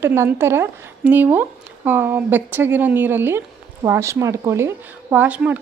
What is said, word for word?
ನಂತರ ನೀವು ಬೆಚ್ಚಗಿರೋ ನೀರಲ್ಲಿ ವಾಶ್ ಮಾಡ್ಕೊಳ್ಳಿ ವಾಶ್ ಮಾಡಿ